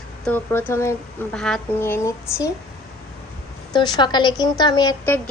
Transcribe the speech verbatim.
তো প্রথমে ভাত নিয়ে নিচ্ছি। তো সকালে কিন্তু আমি একটা